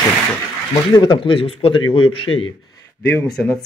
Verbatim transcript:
Можливо, там колись господар його й обшиє. Дивимося на це.